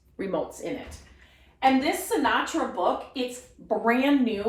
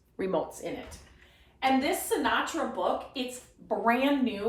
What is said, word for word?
remotes in it. And this Sinatra book, it's brand new.